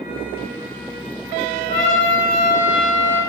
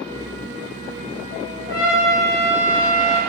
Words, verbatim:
(no speech)